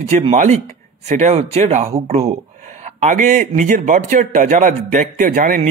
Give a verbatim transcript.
যে মালিক সেটা হচ্ছে রাহু গ্রহ। আগে নিজের বার্থ চার্টটা যারা দেখতে জানেন